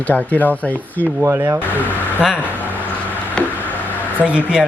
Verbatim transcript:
จากที่เราใส่ขี้วัวแล้วอ่ะใส่กี่เพีย